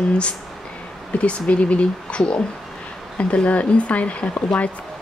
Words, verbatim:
It is really really cool, and the inside have a white